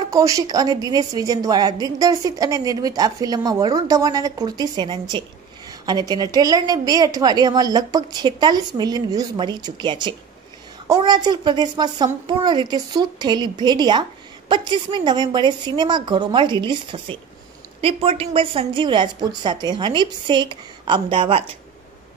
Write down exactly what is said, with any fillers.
કૌશિક અને દિનેશ વિજન દ્વારા દિગ્દર્શિત અને નિર્મિત આ ફિલ્મમાં વરુણ ધવન અને કૃતિ સેનન છે અને તેના ટ્રેલરને બે અઠવાડિયામાં લગભગ છેતાલીસ મિલિયન વ્યૂઝ મળી ચૂક્યા છે. અરુણાચલ પ્રદેશમાં સંપૂર્ણ રીતે શૂટ થયેલી ભેડિયા પચીસમી નવેમ્બરે સિનેમાઘરોમાં રિલીઝ થશે. રિપોર્ટિંગ બાય સંજીવ રાજપૂત સાથે હનીફ શેખ, અમદાવાદ.